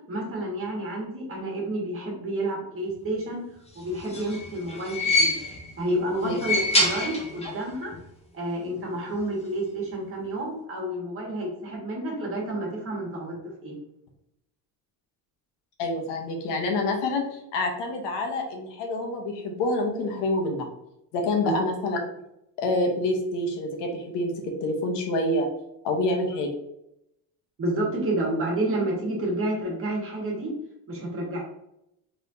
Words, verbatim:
مثلًا يعني عندي أنا ابني بيحب يلعب PlayStation وبيحب يمسك الموبايل كتير، فهيبقى الغلطة اللي اتكررت قدّامها آآ أنت محروم من الPlayStation كام يوم، أو الموبايل هيتسحب منك لغاية أمّا تفهم أنت غلطت في إيه. أيوه فاهماكِ، يعني أنا مثلًا أعتمد على إن حاجة هُم بيحبوها أنا ممكن أحرمه منها، إذا كان بقى بالضبط. مثلًا آآ PlayStation، إذا كان بيحب يمسك التليفون شوية أو يعمل حاجة. بالضبط كده، وبعدين لمّا تيجي ترجعي ترجّعي الحاجة دي، مش هترجّعيها